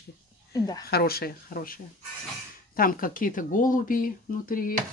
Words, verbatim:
Да. Хорошие, хорошие. Там какие-то голуби внутри.